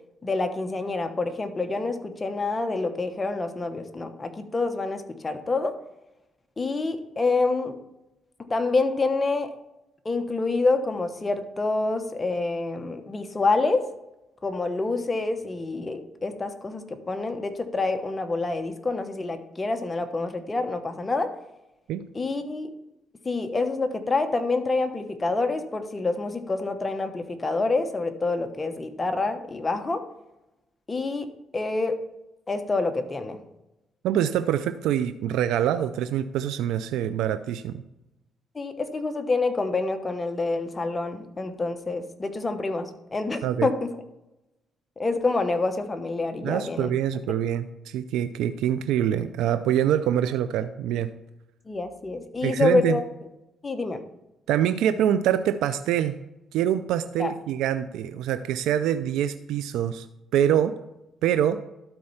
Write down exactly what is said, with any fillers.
de la quinceañera. Por ejemplo, yo no escuché nada de lo que dijeron los novios, no. Aquí todos van a escuchar todo. Y eh, también tiene incluido como ciertos eh, visuales, como luces y estas cosas que ponen. De hecho, trae una bola de disco, no sé si la quieras, si no la podemos retirar, no pasa nada. ¿Sí? Y sí, eso es lo que trae. También trae amplificadores, por si los músicos no traen amplificadores, sobre todo lo que es guitarra y bajo. Y eh, es todo lo que tiene. No, pues está perfecto y regalado. Tres mil pesos se me hace baratísimo. Sí, es que justo tiene convenio con el del salón, entonces, de hecho son primos, entonces okay. Es como negocio familiar. Y ah, súper bien, súper bien. Sí, qué, qué, qué increíble. Apoyando el comercio local, bien. Sí, así es. Y excelente. Sobre todo, sí, dime. También quería preguntarte pastel. Quiero un pastel claro. gigante, o sea, que sea de diez pisos, pero, pero...